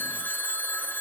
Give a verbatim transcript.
(no speech)